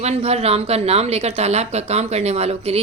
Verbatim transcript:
जीवन भर राम का नाम लेकर तालाब का काम करने वालों के लिए